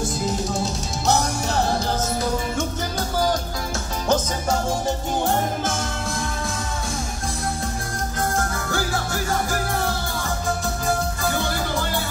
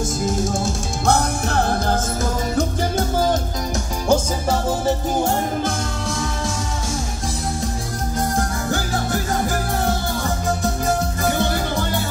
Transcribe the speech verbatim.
No tiene amor o sentado de tu alma.